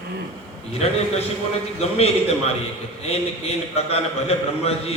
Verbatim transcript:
હિરણ્યકશિપુને ગમે રીતે મારી શકે એને કેન પ્રકારના ભલે બ્રહ્માજી